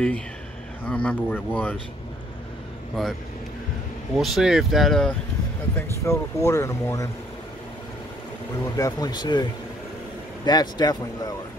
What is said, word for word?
I don't remember what it was, but we'll see if that uh that thing's filled with water in the morning. We will definitely see. That's definitely lower.